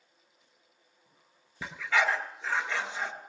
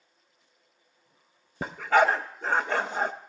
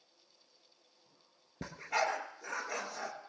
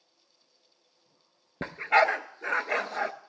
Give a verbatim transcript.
(no speech)